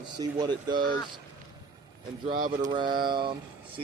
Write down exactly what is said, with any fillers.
see what it does and drive it around. See